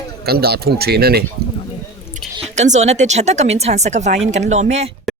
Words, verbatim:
kan da thung thina ni kan zona te chata kamin chan saka wain kan lo me